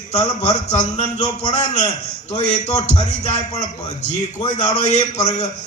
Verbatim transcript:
તલ ભર ચંદન જો પડે ને તો એ તો ઠરી જાય, પણ જે કોઈ દાડો એ